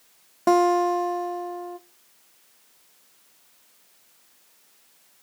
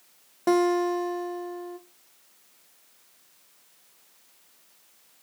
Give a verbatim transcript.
(no speech)